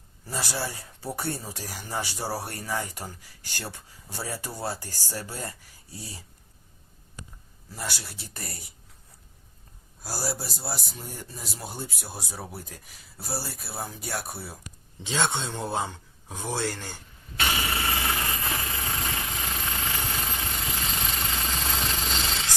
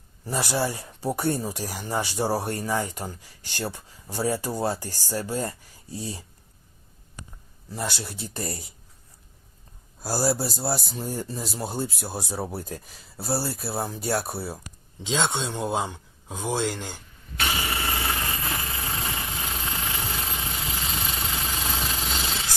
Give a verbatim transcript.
На жаль, покинути наш дорогий Найтон, щоб врятувати себе і наших дітей. Але без вас ми не змогли б цього зробити. Велике вам дякую. Дякуємо вам, воїни.